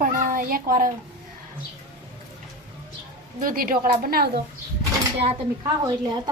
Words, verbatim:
પણ એકવાર દૂધી ઢોકળા બનાવજો કેમ કે આ તમે ખાઓ એટલે